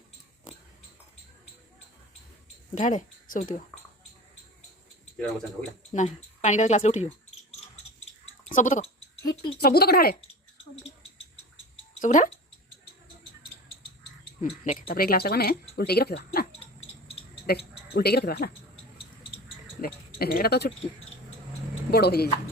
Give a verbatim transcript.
ढाड़े सोती ना पानी टा ग्लास उठी सब तक सब तक ढाड़े सब ढाल देख तापर ग्लास टाक आम उल्टे रखा ना देख उल्टे रखा ना देख एटा तो छोट बड़ हो जाए।